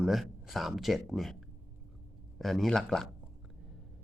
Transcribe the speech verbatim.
นะสาม เจ็ดเนี่ยอันนี้หลัก